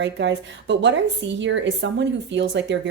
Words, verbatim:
right, guys? But what I see here is someone who feels like they're very